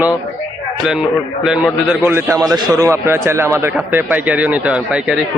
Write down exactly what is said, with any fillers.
Plane plane মসজিদের গল্লিতে আমাদের showroom, আপনারা চাইলে আমাদের কাছ থেকে পাইকারিও নিতে পারেন। পাইকারি